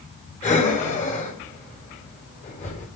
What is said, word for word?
(no speech)